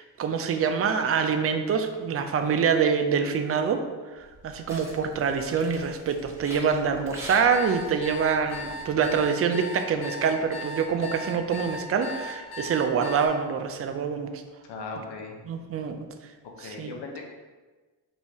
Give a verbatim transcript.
¿cómo se llama? Alimentos, la familia de, del finado, así como por tradición y respeto. Te llevan de almorzar y te llevan, pues la tradición dicta que mezcal, pero pues yo como casi no tomo mezcal, ese lo guardaban, lo reservábamos. Ah, ok. Uh-huh. Ok, sí. Yo pensé